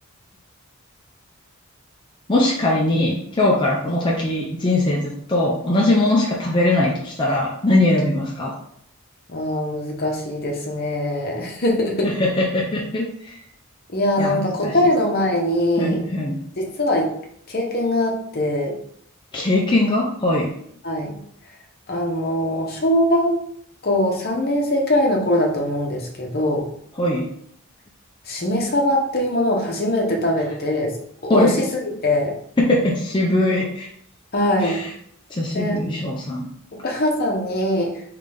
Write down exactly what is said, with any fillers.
もし仮に今日からこの先人生ずっと同じものしか食べれないとしたら何選びますか？ あー、難しいですね。いや、いや、なんか難しいです。答えの前うんうに、ん。実は経験があって、経験がはい。はい。あの、小学校さんねん生くらいの頃だと思うんですけど、はい。しめ鯖っていうものを初めて食べて、美味しはい。すぎて、渋い。はい。じゃあ渋いで、翔さん。お母さんに、